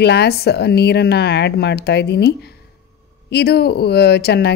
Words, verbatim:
Glass ನೀರನ್ನು add ಮಾಡ್ತಾ ಇದ್ದೀನಿ. ಇದು ಚೆನ್ನಾಗಿ